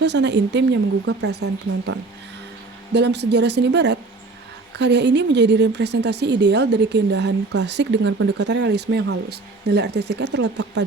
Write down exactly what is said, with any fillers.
suasana intim yang menggugah perasaan penonton. Dalam sejarah seni barat, karya ini menjadi representasi ideal dari keindahan klasik dengan pendekatan realisme yang halus. Nilai artistiknya terletak pada